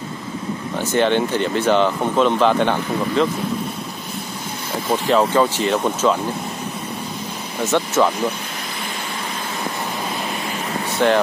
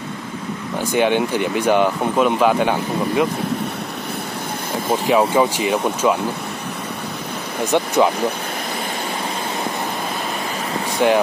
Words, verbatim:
Xe đến thời điểm bây giờ không có đâm va tai nạn, không ngập nước gì. Cột kèo keo chỉ nó còn chuẩn nhé, rất chuẩn luôn. Xe